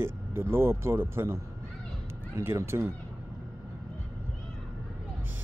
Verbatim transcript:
the lower plenum and get them tuned.